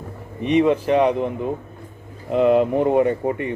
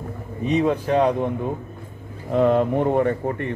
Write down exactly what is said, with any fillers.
ಈ ವರ್ಷ ಅದು ಒಂದು ಮೂರುವರೆ ಕೋಟಿ